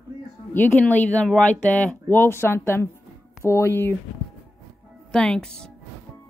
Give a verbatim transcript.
You can leave them right there. We'll send them for you. Thanks.